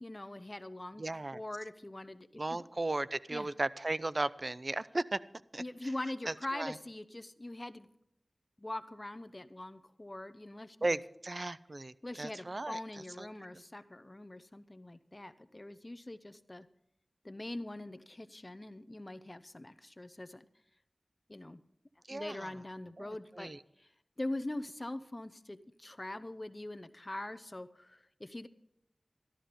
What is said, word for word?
You know, it had a long cord Yes. if you wanted if Long you cord that you yeah. always got tangled up in, yeah. If you wanted your That's right. privacy, you just you had to walk around with that long cord unless you Exactly. unless you had That's a right, phone in that's your so room or a true. separate room or something like that, but there was usually just the the main one in the kitchen, and you might have some extras as a you know, later on Yeah, down the that's road, but right. there was no cell phones to travel with you in the car, so if you